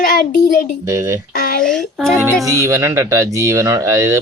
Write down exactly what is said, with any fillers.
ജീവനുണ്ടട്ടാ, ജീവനോ അതായത്